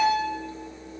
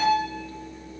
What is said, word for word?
(no speech)